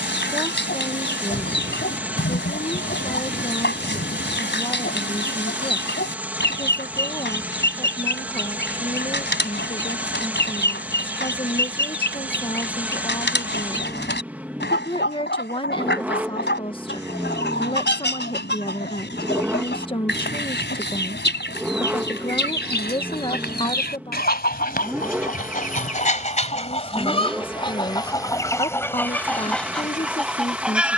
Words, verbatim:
causing misery to themselves and to all who do. Put your ear to one end of the soft bolster, and let someone hit the other end. The stone changed the gun, but the grown had risen up out of the box. Up on its back, hundreds of feet into